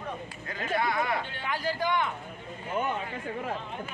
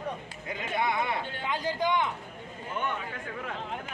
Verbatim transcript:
ಕಾಲ್ ಸೇರ್ತಾವ ಓ ಅಕ್ಕ ಸಗರ